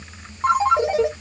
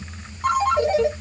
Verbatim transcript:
(no speech)